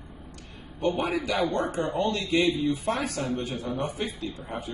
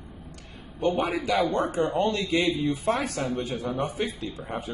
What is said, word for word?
But what if that worker only gave you five sandwiches and not fifty? Perhaps